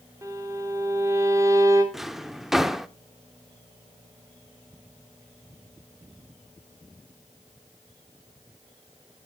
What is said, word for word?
(no speech)